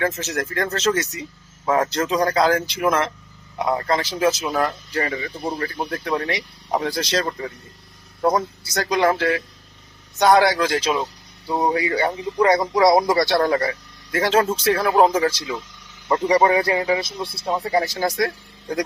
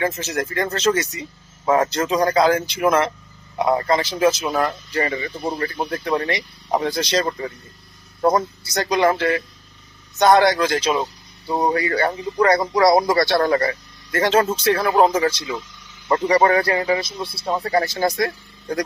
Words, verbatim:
And ফ্রেশে যাই। Fit and ফ্রেশও গেছি, বা যেহেতু ওখানে কারেন্ট ছিল না, কানেকশন দেওয়া ছিল না জেনারেটারে, তো গরুগুলো ঠিক মতো দেখতে পারি নাই, আপনাদের সাথে শেয়ার করতে পারিনি। তখন ডিসাইড করলাম যে সাহারা এগ্রো যাই চলো। তো এই এখন কিন্তু পুরো এখন পুরো অন্ধকার চার এলাকায়, যেখানে যখন ঢুকছে এখানে পুরো অন্ধকার ছিল, বা ঢুকার পরে জেনারেটারের সুন্দর সিস্টেম আছে, কানেকশন আছে,